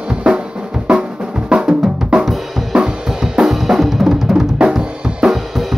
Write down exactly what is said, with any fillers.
(no speech)